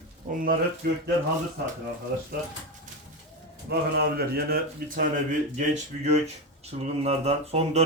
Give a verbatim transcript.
Onlar hep gökler hazır zaten arkadaşlar. Bakın abiler, yine bir tane bir genç bir gök çılgınlardan son dört